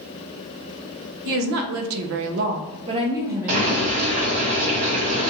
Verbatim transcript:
He has not lived here very long, but I knew him in